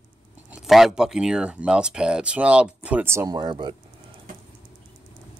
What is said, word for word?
Five Buccaneer mouse pads. Well, I'll put it somewhere, but